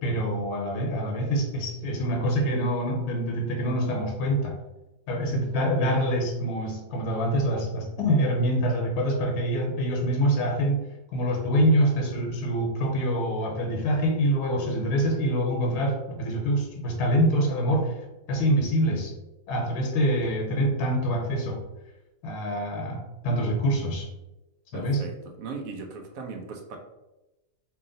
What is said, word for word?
pero a la vez, a la vez es, es, es una cosa que no, de, de, de que no nos damos cuenta. Es darles, como hemos comentado antes, las, las herramientas adecuadas para que ellos, ellos mismos se hacen como los dueños de su, su propio aprendizaje y luego sus intereses y luego encontrar, lo que has dicho tú, pues talentos, a lo mejor casi invisibles a través de tener tanto acceso a tantos recursos, ¿sabes? Perfecto, ¿no? Y yo creo que también, pues, para